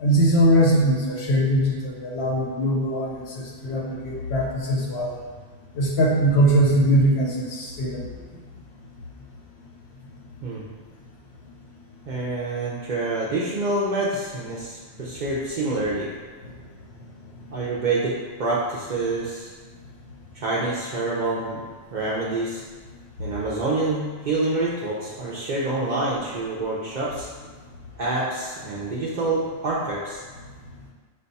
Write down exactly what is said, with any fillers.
And seasonal recipes are shared digitally, allowing global audiences to replicate practices while respecting cultural significance and sustainability. Hmm. And traditional medicine is preserved similarly. Ayurvedic practices, Chinese herbal remedies, and Amazonian healing rituals are shared online through workshops, apps, and digital archives.